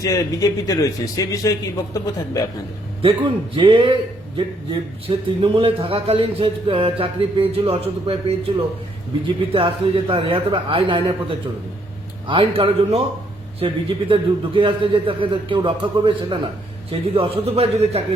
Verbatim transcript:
যে বিজেপিতে রয়েছে সে বিষয়ে কি বক্তব্য থাকবে আপনাদের? দেখুন, যে সে তৃণমূলে থাকাকালীন সে চাকরি পেয়েছিল, অসৎ উপায় পেয়েছিল, বিজেপিতে আসলে যে তার রেহাত হবে, আইন আইনের পথে চলবে। আইন কারোর জন্য সে বিজেপিতে ঢুকে আসলে যে তাকে কেউ রক্ষা করবে সেটা না। সে যদি অসৎ উপায় যদি চাকরি